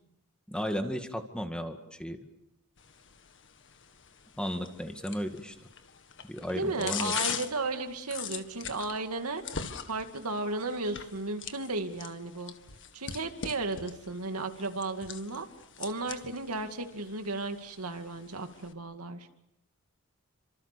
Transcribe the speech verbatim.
Ailemde hiç katmam ya şeyi. Anlık neysem öyle işte. Bir Değil ayrım mi? falan yok. Ailede öyle bir şey oluyor. Çünkü ailene farklı davranamıyorsun. Mümkün değil yani bu. Çünkü hep bir aradasın hani akrabalarınla. Onlar senin gerçek yüzünü gören kişiler bence akrabalar.